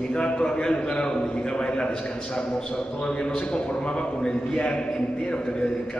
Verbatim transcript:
Miraba todavía el lugar a donde llegaba él a descansar. Mozart todavía no se conformaba con el día entero que había dedicado